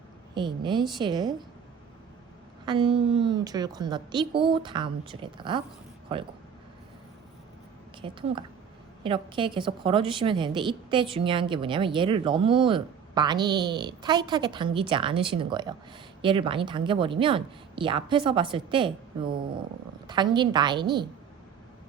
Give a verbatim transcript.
A는 실 한 줄 건너뛰고 다음 줄에다가 걸고 이렇게 통과. 이렇게 계속 걸어주시면 되는데 이때 중요한 게 뭐냐면 얘를 너무 많이 타이트하게 당기지 않으시는 거예요. 얘를 많이 당겨버리면 이 앞에서 봤을 때 요 당긴 라인이